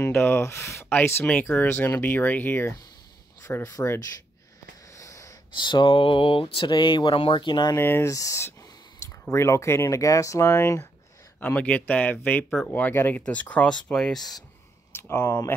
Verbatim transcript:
And uh, ice maker is going to be right here for the fridge. So today what I'm working on is relocating the gas line. I'm going to get that vapor. Well, I got to get this cross place. Um,